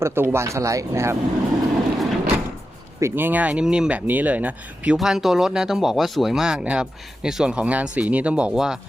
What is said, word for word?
ประตูบานสไลด์นะครับปิดง่ายๆนิ่มๆแบบนี้เลยนะผิวพรรณตัวรถนะต้องบอกว่าสวยมากนะครับในส่วนของงานสีนี่ต้องบอกว่า